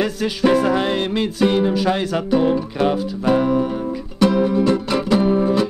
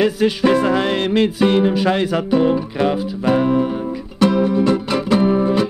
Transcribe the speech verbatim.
Es ist Fessenheim mit seinem scheiß Atomkraftwerk.